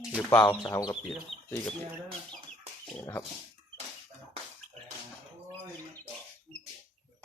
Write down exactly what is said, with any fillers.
หรือเปล่าสามกะปิสี่กะปินี่นะครับ